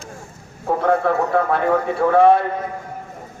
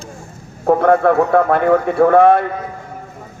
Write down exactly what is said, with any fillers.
कोपराचा गोटा मानेवरती ठेवलाय.